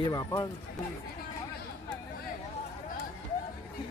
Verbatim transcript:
ये वापस